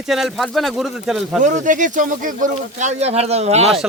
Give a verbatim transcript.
Channel ফাটবে না গরুদের channel ফাটবে? গরু দেখি চমকে গরু কালিয়া ফাট যাবে ভাই।